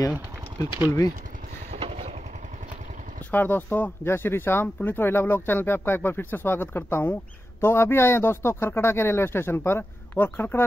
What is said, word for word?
बिल्कुल भी। नमस्कार दोस्तों, जय श्री श्याम। पुनीत रोहिला ब्लॉग चैनल पे आपका एक बार फिर से स्वागत करता हूं। तो अभी आए हैं दोस्तों खरकड़ा के रेलवे स्टेशन पर, और खरकड़ा